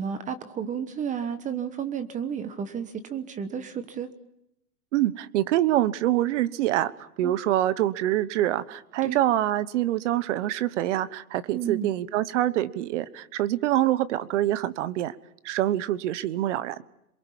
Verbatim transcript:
那 App 或工具啊，就能方便整理和分析种植的数据。嗯，你可以用植物日记 App，比如说种植日志啊，拍嗯照啊，记录浇水和施肥呀、还可以自定义标签儿对比。手机备忘录和表格儿也很方便，整理数据是一目了然。